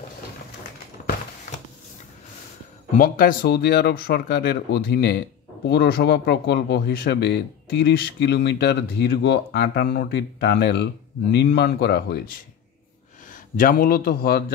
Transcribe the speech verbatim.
মক্কায় সৌদি আরব সরকারের অধীনে পৌরসভা প্রকল্প হিসেবে তিরিশ কিলোমিটার দীর্ঘ আটান্নটি টানেল নির্মাণ করা হয়েছে, যা মূলত হজ